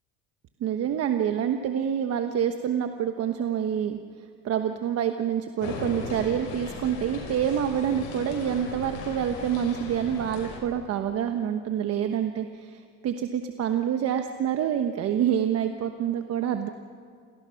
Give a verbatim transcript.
నిజంగా అండి. ఇలాంటివి వాళ్ళు చేస్తున్నప్పుడు కొంచెం ఈ ప్రభుత్వం వైపు నుంచి కూడా కొన్ని చర్యలు తీసుకుంటే ఈ ఫేమ్ అవ్వడానికి కూడా ఎంతవరకు వెళ్తే మంచిది అని వాళ్ళకి కూడా ఒక అవగాహన ఉంటుంది. లేదంటే పిచ్చి పిచ్చి పనులు చేస్తున్నారు. ఇంకా ఏమైపోతుందో కూడా అర్థం